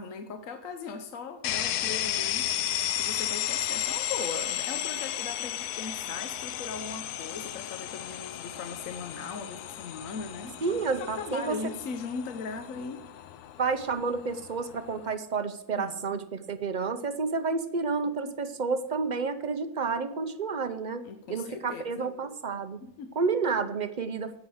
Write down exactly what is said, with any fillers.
né, em qualquer ocasião, é só dar o play ali que você vai ter acesso a uma boa. É um projeto que dá pra gente pensar, estruturar alguma coisa pra fazer pelo menos de forma semanal, uma vez por semana, né? Sim, assim trabalho, você a gente se junta, grava e vai chamando pessoas para contar histórias de superação, de perseverança, e assim você vai inspirando outras pessoas também a acreditarem e continuarem, né? Com e não certeza. Ficar preso ao passado. Combinado, minha querida